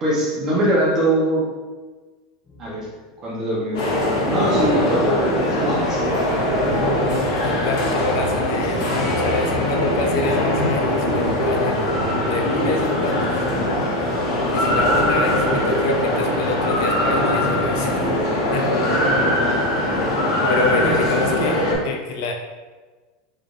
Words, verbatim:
Pues no me levanto, a ver, ¿cuándo he dormido poco? No, sí, me levanto a las once. La recomendación de muchas veces cuando vas a hacer ejercicios como para de lunes a viernes. Y si la primera vez que te creo que después de otros días no hay eso, pues. Pero bueno, digamos que, que, que la,